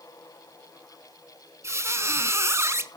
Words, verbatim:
(no speech)